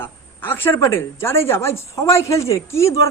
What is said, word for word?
অক্ষর প্যাটেল, জাডেজা, ভাই সবাই খেলছে, কি দরকার